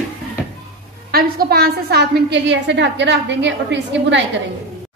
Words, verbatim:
अब इसको पांच से सात मिनट के लिए ऐसे ढक के रख देंगे और फिर इसकी बुनाई करेंगे।